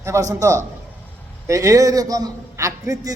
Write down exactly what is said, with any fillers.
বুঝতে পারছেন তো? এরকম আকৃতি